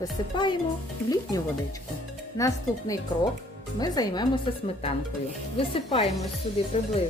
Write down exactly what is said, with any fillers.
Висипаємо в літню водичку. Наступний крок – ми займемося сметанкою. Висипаємо сюди приблизно